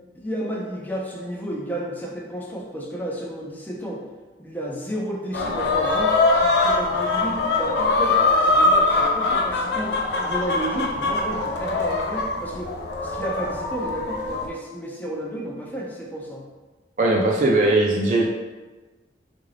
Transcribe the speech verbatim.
Yamal, il garde ce niveau, il garde une certaine constance, parce que là, à seulement dix-sept ans, il a zéro déchet dans son parce que ce qu'il a fait à dix-sept ans, Messi et Ronaldo, ils n'ont pas fait à dix-sept ans ça. Ouais, il n'a pas fait, mais il se dit